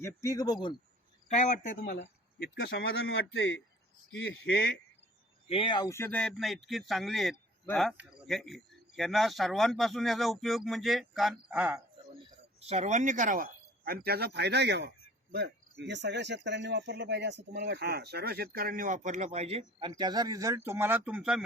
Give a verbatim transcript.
हे peak बघून काय वाटतंय तुम्हाला? इतकं समाधान वाटते की हे हे औषधं आहेत ना इतकी चांगली आहेत, यांना सर्वांपासून याचा उपयोग म्हणजे का हा सर्वांनी करावा आणि त्याचा फायदा घ्यावा. बर, हे सगळ्या शेतकऱ्यांनी वापरलं पाहिजे असं तुम्हाला वाटतं? हा, सर्व शेतकऱ्यांनी वापरलं पाहिजे आणि त्याचा रिझल्ट तुम्हाला तुमचा